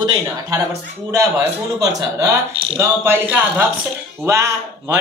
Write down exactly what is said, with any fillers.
हुँदैन, अठारह वर्ष पूरा भएको हुनुपर्छ र गाउँपालिका अध्यक्ष वा